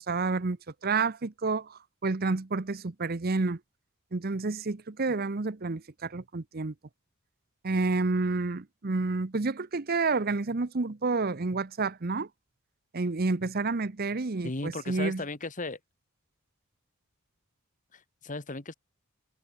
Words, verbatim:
va a haber mucho tráfico o el transporte súper lleno. Entonces, sí, creo que debemos de planificarlo con tiempo. Em, mm, pues yo creo que hay que organizarnos un grupo en WhatsApp, ¿no? Y y empezar a meter y, Sí, pues, porque sabes ir también que ese sabes también que